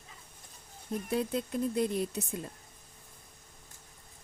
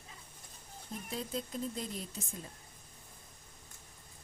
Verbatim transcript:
হিদায়াত এক্ষুনি দেরি হইতেছিল।